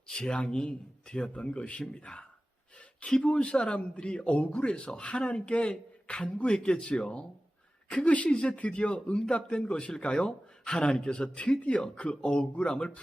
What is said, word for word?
재앙이 되었던 것입니다. 기브온 사람들이 억울해서 하나님께 간구했겠지요. 그것이 이제 드디어 응답된 것일까요? 하나님께서 드디어 그 억울함을